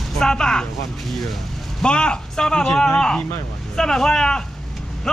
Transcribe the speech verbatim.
沙坝换批了，不，沙坝不啊，三百块啊。